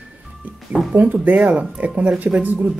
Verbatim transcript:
E o ponto dela é quando ela estiver desgrudando.